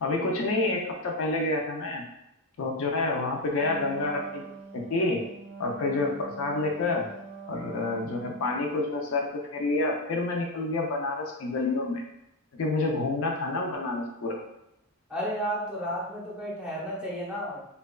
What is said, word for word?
अभी कुछ नहीं, एक हफ्ता पहले गया था मैं। तो जो है वहाँ पे गया, गंगा आरती की, और फिर जो है प्रसाद लेकर और अ, जो है पानी को जो है सर पे फेर लिया। फिर मैं निकल गया बनारस की गलियों में, क्योंकि मुझे घूमना था ना बनारस पूरा। अरे यार, तो रात में तो कहीं ठहरना चाहिए ना।